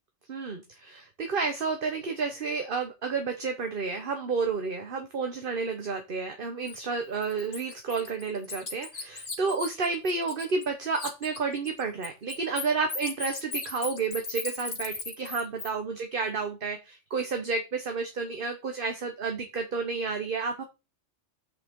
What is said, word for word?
हुँ। देखो ऐसा होता है ना कि जैसे अब अगर बच्चे पढ़ रहे हैं, हम बोर हो रहे हैं, हम फ़ोन चलाने लग जाते हैं, हम इंस्टा अ, रील स्क्रॉल करने लग जाते हैं, तो उस टाइम पे ये होगा कि बच्चा अपने अकॉर्डिंग ही पढ़ रहा है। लेकिन अगर आप इंटरेस्ट दिखाओगे बच्चे के साथ बैठ के कि हाँ, बताओ मुझे क्या डाउट है, कोई सब्जेक्ट में समझ तो नहीं अ, कुछ ऐसा अ, दिक्कत तो नहीं आ रही है, आप